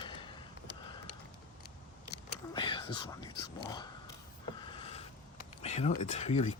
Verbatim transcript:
This one needs more. You know, it's really